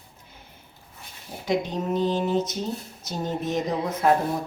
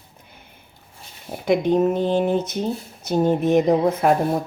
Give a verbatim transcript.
একটা ডিম নিয়ে নিয়েছি, চিনি দিয়ে দেবো স্বাদ মতো।